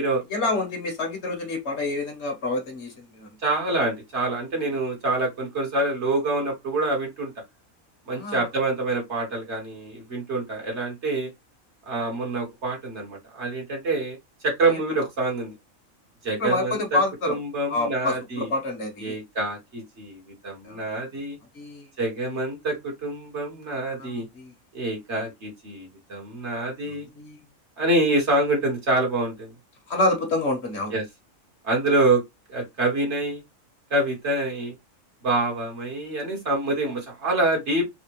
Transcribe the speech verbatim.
ఎలా ఉంది? మీ సంగీత రోజుని ఈ పాట ఏ విధంగా ప్రభావితం చేసింది మిమ్మల్ని? చాలా అండి. చాలా. అంటే నేను చాలా కొన్ని కొన్ని సార్లు లోగా ఉన్నప్పుడు గూడా వింటుంటా. మంచి ఆ! అర్థవంతమైన పాటలు గానీ వింటూ ఉంటా. ఎలా అంటే ఆహ్, మొన్న ఒక పాటుందనమాట. అదేంటంటే 'చక్రం' ఓకే. మూవీలో ఒక సాంగుంది. చిత్రం కొద్దిగా జగమంత పాడతారు. కుటుంబం అబ్బా! నాది, సూపర్ పాటండి అది. ఏకాకి జీవితం జీవితం నాది. అది జగమంత కుటుంబం నాది, నాది ఏకాకి జీవితం నాది నాది అని ఈ సాంగుంటుంది. చాలా బావుంటుంది. చాలా అద్భుతంగా ఉంటుంది. అవును. యెస్. అందులో క కవినై, కవితై, భావమై అని సంథింగ్ చాలా డీప్